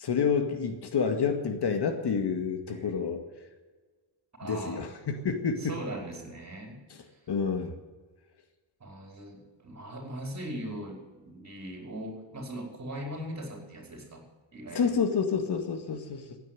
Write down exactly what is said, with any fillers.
それを一度味わってみたいなっていうところですよ。ああ、そうなんですね。うん。あーずま、まずい料理を、まあ、その怖いもの見たさってやつですか、いわゆそうる。そうそうそうそうそうそうそう。